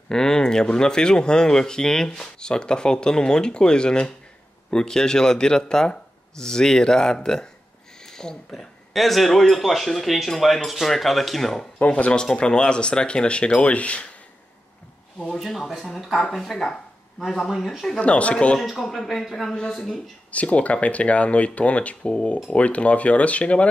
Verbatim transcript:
Hum, e a Bruna fez um rango aqui, hein? Só que tá faltando um monte de coisa, né? Porque a geladeira tá zerada. Compra. É, zerou e eu tô achando que a gente não vai no supermercado aqui, não. Vamos fazer umas compras no Asa? Será que ainda chega hoje? Hoje não, vai ser muito caro pra entregar. Mas amanhã chega. Não, se colo... a gente compra pra entregar no dia seguinte. Se colocar pra entregar à noitona, tipo oito, nove horas, chega barato.